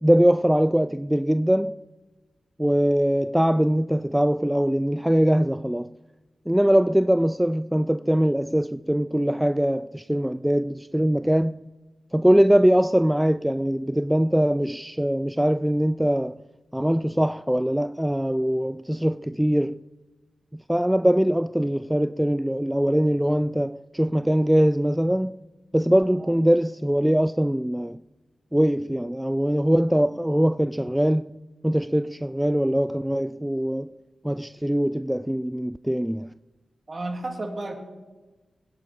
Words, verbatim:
ده بيوفر عليك وقت كبير جدا وتعب ان انت هتتعبه في الاول لان الحاجه جاهزه خلاص. انما لو بتبدا من الصفر فانت بتعمل الاساس وبتعمل كل حاجه، بتشتري معدات، بتشتري المكان، فكل ده بيأثر معاك. يعني بتبقى انت مش مش عارف ان انت عملته صح ولا لا، وبتصرف كتير. فانا بميل اكتر للخيار التاني اللي- الاولاني اللي هو انت تشوف مكان جاهز مثلا، بس برضو تكون دارس هو ليه اصلا وقف، يعني او هو انت هو كان شغال وانت اشتريته شغال، ولا هو كان واقف و- وهتشتريه وتبدأ فيه من تاني يعني. على حسب بقى